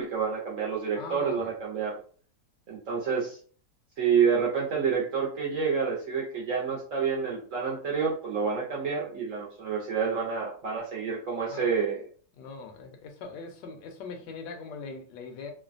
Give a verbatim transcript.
que van a cambiar los directores, ah. van a cambiar. Entonces, si de repente el director que llega decide que ya no está bien el plan anterior, pues lo van a cambiar y las universidades van a, van a seguir como ese... No, eso, eso, eso me genera como la, la idea